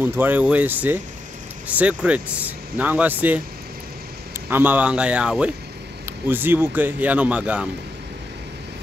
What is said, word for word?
umuntu wari wese secrets nangwa se amabanga yawe uzibuke yano magambo.